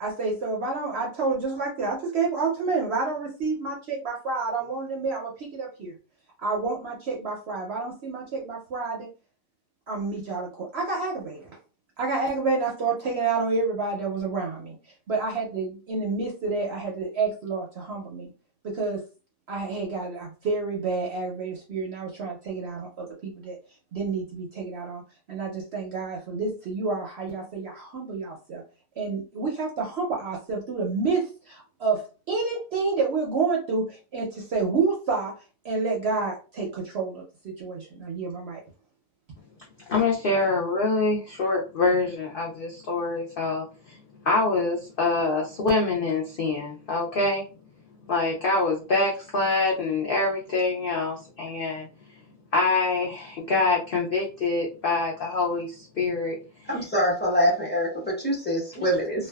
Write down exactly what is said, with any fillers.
I say, so if I don't, I told him just like that. I just gave an ultimatum. If I don't receive my check by Friday, I don't want it in mail, I'm going to pick it up here. I want my check by Friday. If I don't see my check by Friday, I'm going to meet y'all in court. I got aggravated. I got aggravated and I started taking it out on everybody that was around me. But I had to, in the midst of that, I had to ask the Lord to humble me because I had got a very bad aggravated spirit and I was trying to take it out on other people that didn't need to be taken out on. And I just thank God for listening to you all, how y'all say y'all humble yourself. And we have to humble ourselves through the midst of anything that we're going through and to say, woosah, and let God take control of the situation. Now, yeah, my mic. I'm going to share a really short version of this story. So, I was uh, swimming in sin, okay? Like, I was backsliding and everything else. And I got convicted by the Holy Spirit. I'm sorry for laughing, Erica, but you said swimming is